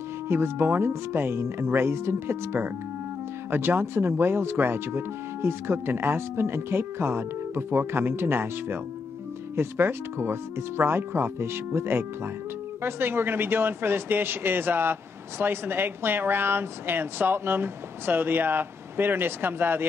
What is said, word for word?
He was born in Spain and raised in Pittsburgh. A Johnson and Wales graduate, he's cooked in Aspen and Cape Cod before coming to Nashville. His first course is fried crawfish with eggplant. First thing we're going to be doing for this dish is uh, slicing the eggplant rounds and salting them so the uh, bitterness comes out of the